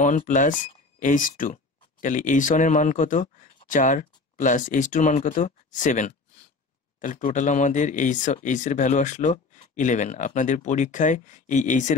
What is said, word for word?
One plus H two, তাহলে H ওয়ানের মান কত চার প্লাস এইচ টুর মান কত সেভেন, তাহলে টোটাল আমাদের এইচ এইচ এর ভ্যালু আসলো ইলেভেন। আপনাদের পরীক্ষায় এই এইচ এর